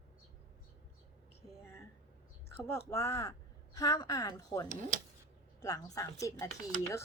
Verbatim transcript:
โอเคเขาบอกว่าห้ามอ่านผลหลังสามสิบนาทีก็